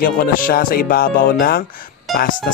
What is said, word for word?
Lagyan ko na siya sa ibabaw ng pasta